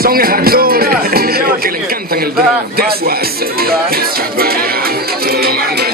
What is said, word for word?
Son actores porque le encantan el drama. That's why I said,